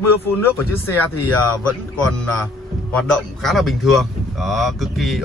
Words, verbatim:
Mưa phun nước của chiếc xe thì vẫn còn hoạt động khá là bình thường. Đó, cực kỳ